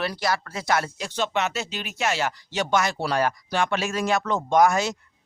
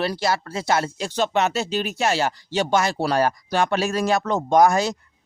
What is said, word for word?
की आठ प्रतिशत चालीस, एक सौ पैंतीस डिग्री क्या आया, ये बाह्य कोण आया। तो यहाँ पर लिख देंगे आप लोग बाह्य